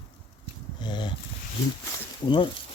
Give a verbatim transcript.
Ee, bunu